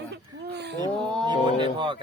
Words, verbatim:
โอ้